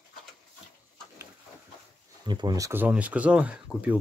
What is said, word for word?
Не помню, сказал, не сказал. Купил